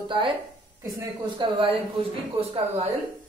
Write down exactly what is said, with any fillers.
होता है, किसने कोश का विभाजन खोज की, कोश का विभाजन